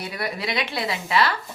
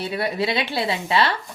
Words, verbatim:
విరగట్లేదంట.